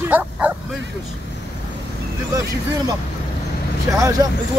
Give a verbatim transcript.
ما يمكنش. تبغى في شي فيرما شي حاجه